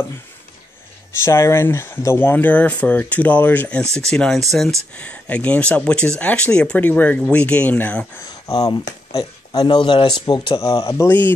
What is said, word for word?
Siren the Wanderer for two dollars and sixty-nine cents at GameStop, which is actually a pretty rare Wii game now. Um, I, I know that I spoke to, uh, I believe,